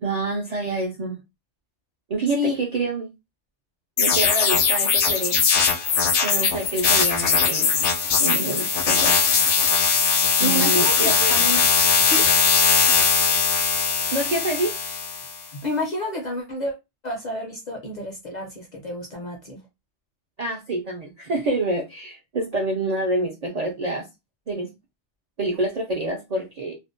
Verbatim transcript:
Ah, no sabía eso. Y fíjate Sí. que creo me queda la vista esa serie, que me gusta que él salía en en esas películas. Me imagino Y, que fíjate también ¿sí? ¿No qué ibas a decir? Me imagino que también debas haber visto Interestelar, si es que te gusta Matilda. Ah, sí, también. Me es también una de mis mejores las de mis películas preferidas, porque